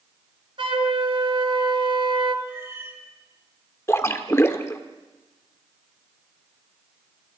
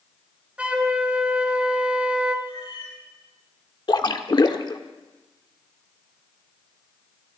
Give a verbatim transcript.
(no speech)